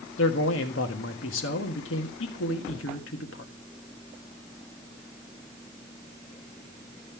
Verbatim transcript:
Lord Gawain thought it might be so, and became equally eager to depart.